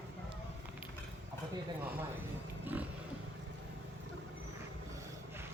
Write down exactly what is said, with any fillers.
Apa dia tengok mai?